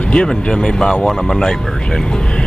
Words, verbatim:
given to me by one of my neighbors, and